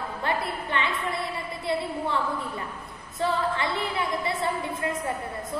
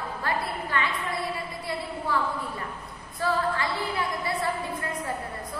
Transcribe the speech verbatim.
But ಈ plants ಒಳಗೆ ಏನಾಗ್ತೈತಿ ಅದು ಮೂವ್ ಆಗೋದಿಲ್ಲ. ಸೊ ಅಲ್ಲಿ ಏನಾಗುತ್ತೆ ಸ್ವಲ್ಪ ಡಿಫ್ರೆನ್ಸ್ ಬರ್ತದೆ. ಸೊ